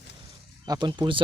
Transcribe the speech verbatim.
आपण पुढचा